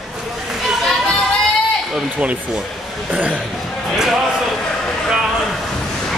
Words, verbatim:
eleven twenty-four.